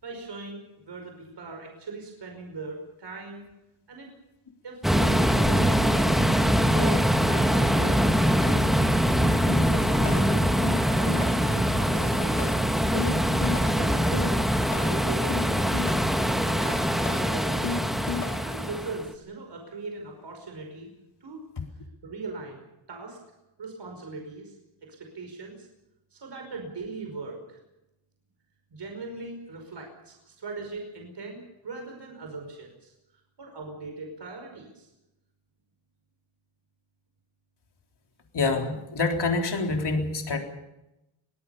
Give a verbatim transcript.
by showing where the people are actually spending their time and it, if this is you know uh, create an opportunity to realign tasks, responsibilities, expectations so that the daily work genuinely reflects strategic intent rather than assumptions or outdated priorities. Yeah, that connection between stat-